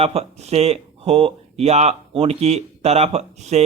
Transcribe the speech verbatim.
तरफ से हो या उनकी तरफ से